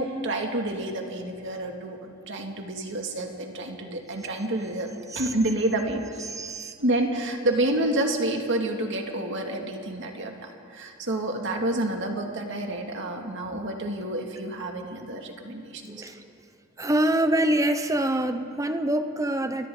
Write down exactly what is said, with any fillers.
try to delay the pain if you are trying to busy yourself and trying to de- and trying to de- delay the pain, then the pain will just wait for you to get over everything that you have done. So that was another book that I read. Uh, now over to you if you have any other recommendations. Uh, well, yes, uh, one book uh, that